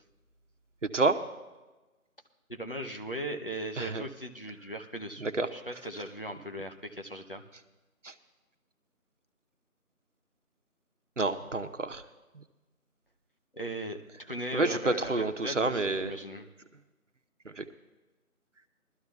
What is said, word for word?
Et toi? Et bah, moi je jouais et j'avais fait aussi du du RP dessus. D'accord. Je sais pas si tu as déjà vu un peu le RP qu'il y a sur G T A? Non, pas encore. Et tu connais, En fait, je suis pas trop dans tout ça, mais j'imagine. je fais